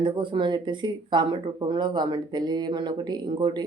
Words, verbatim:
అందుకోసం అని చెప్పేసి కామెంట్ రూపంలో కామెంట్ తెలియజేయమని ఒకటి, ఇంకోటి